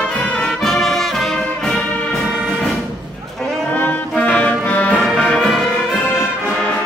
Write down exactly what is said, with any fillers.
(no speech)